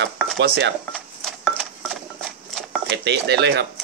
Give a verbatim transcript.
ครับพอเสียบให้เตะได้เลยครับ